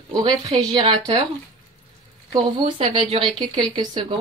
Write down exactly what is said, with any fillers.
au réfrigérateur. Pour vous, ça va durer que quelques secondes.